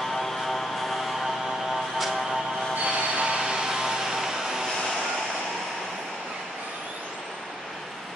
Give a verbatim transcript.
(no speech)